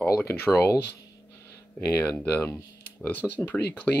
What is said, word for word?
all the controls, and um, this one's in pretty clean